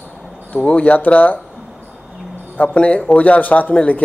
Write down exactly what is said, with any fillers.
तो वो यात्रा अपने औजार साथ में लेके